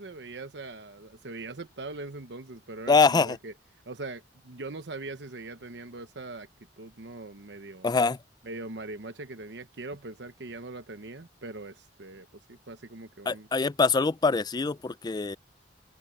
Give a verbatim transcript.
se veía, o sea, se veía aceptable en ese entonces, pero era como que, o sea, yo no sabía si seguía teniendo esa actitud, no, medio, Ajá. medio marimacha que tenía. Quiero pensar que ya no la tenía, pero este, pues sí, fue así como que un... A, a mí me pasó algo parecido porque